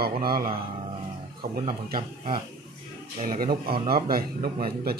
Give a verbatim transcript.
của nó là không đến năm phần trăm ha. Đây là cái nút on off đây, nút này chúng ta